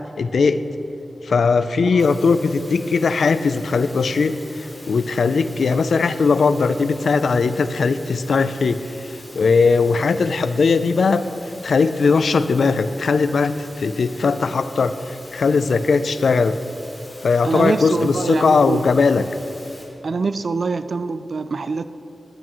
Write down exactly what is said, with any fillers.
اتضايقت. ففي عطور بتديك كده حافز وتخليك نشيط وتخليك يعني مثلا ريحة اللافندر دي بتساعد على انت تخليك تسترخي، والحاجات الحمضية دي بقى تخليك تنشط دماغك، تخلي دماغك تتفتح اكتر، تخلي الذكاء تشتغل، فيعتبر جزء من الثقة وجمالك. انا نفسي والله يهتموا بمحلات